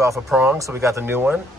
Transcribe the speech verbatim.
off a prong, so we got the new one.